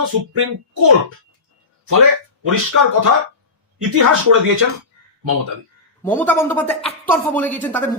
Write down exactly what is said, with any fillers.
Supreme court. ফলে পরিষ্কার কথা, ইতিহাস করে দিয়েছেন মমতা। মমতা বন্দ্যোপাধ্যায় একতরফা বলে গিয়েছেন তাদের